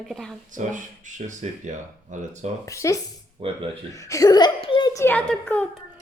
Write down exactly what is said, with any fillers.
Gram. Coś no. przysypia, ale co? Przys... Łeb leci. Łeb leci, a to kot.